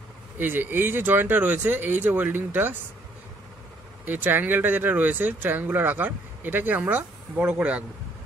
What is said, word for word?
এই যে এই যে জয়েন্টটা রয়েছে, এই যে ওয়েল্ডিংটা, এই ট্রায়াঙ্গেলটা যেটা রয়েছে ট্রায়াঙ্গুলার আকার, এটাকে আমরা বড় করে আঁকবো।